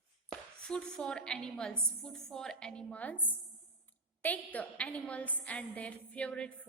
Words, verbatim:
Food for animals. Food for animals. Take the animals and their favorite food.